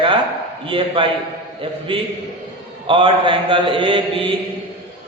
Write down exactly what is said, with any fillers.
E F by F B और triangle A B